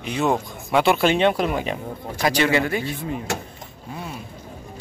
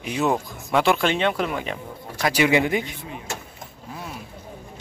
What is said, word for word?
Yo'q, motor qilingan ham qilinmagan. Qancha yurgan edik? yuz ming. Hmm.